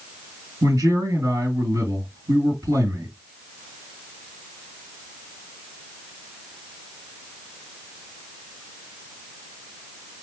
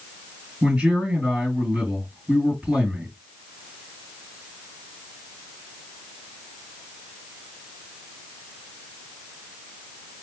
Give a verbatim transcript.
When Jerry and I were little, we were playmates.